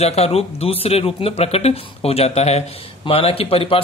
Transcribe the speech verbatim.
का रूप दूसरे रूप में प्रकट हो जाता है। माना कि परिपार्श्विक